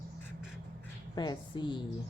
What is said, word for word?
แปดสี่